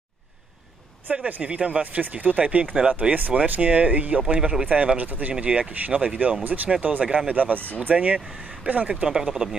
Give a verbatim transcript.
Serdecznie witam Was wszystkich tutaj, piękne lato jest, słonecznie i ponieważ obiecałem Wam, że co tydzień będzie jakieś nowe wideo muzyczne, to zagramy dla Was Złudzenie, piosenkę, którą prawdopodobnie